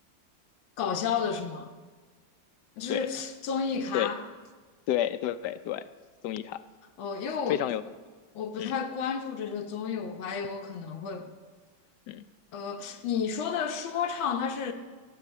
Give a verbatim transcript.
搞笑的是吗？就是对综艺对咖。对对对对，综艺咖哦，因为我非常有，我不嗯太关注这些综艺，我怀疑我可能会。嗯。呃，你说的说唱，它是